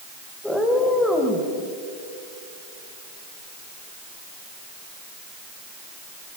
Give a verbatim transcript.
(no speech)